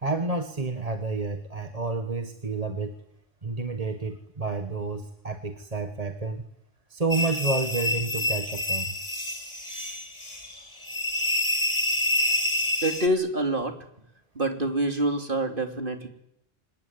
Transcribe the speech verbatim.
I have not seen either yet. I always feel a bit intimidated by those epic sci-fi films. So much world building to catch up on. It is a lot, but the visuals are definitely